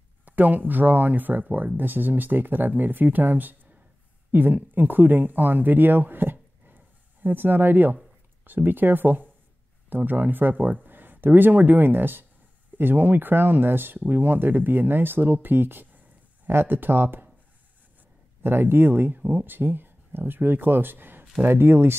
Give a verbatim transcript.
don't draw on your fretboard. This is a mistake that I've made a few times, even including on video. It's not ideal. So be careful. Don't draw on your fretboard. The reason we're doing this is when we crown this, we want there to be a nice little peak at the top that ideally, oh, see, that was really close, that ideally